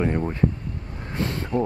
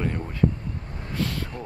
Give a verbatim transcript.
Кто-нибудь.